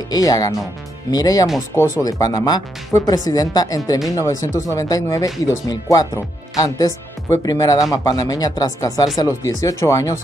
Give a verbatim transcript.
ella ganó. Mireya Moscoso de Panamá fue presidenta entre mil novecientos noventa y nueve y dos mil cuatro. Antes fue primera dama panameña tras casarse a los dieciocho años